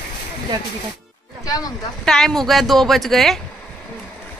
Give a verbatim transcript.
क्या मंगा? टाइम हो गया, दो बज गए।